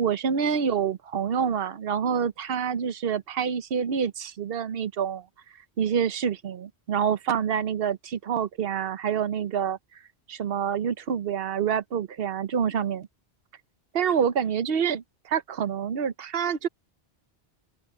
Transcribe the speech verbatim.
我身边有朋友嘛，然后他就是拍一些猎奇的那种一些视频，然后放在那个 TikTok 呀，还有那个什么 YouTube 呀、Redbook 呀这种上面。但是我感觉就是他可能就是他就